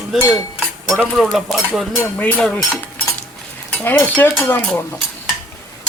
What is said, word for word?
வந்து உடம்புல உள்ள பார்த்து வந்து மெயினாக ருசி, அதனால் சேர்த்து தான் போடணும்.